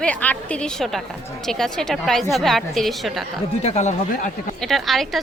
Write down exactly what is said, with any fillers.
আটত্রিশশো টাকা। ঠিক আছে, এটার প্রাইস হবে আটত্রিশশো টাকা। দুইটা কালার হবে। এটার আরেকটা